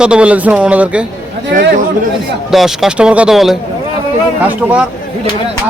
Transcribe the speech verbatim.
কত বলে দিচ্ছেন ওনাদেরকে? দশ। কাস্টমার কত বলে? কাস্টমার